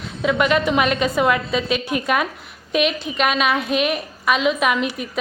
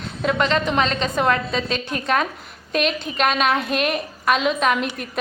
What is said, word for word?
तर बघा तुम्हाला कसं वाटतं ते ठिकाण. ते ठिकाण आहे आलोत आम्ही तिथं.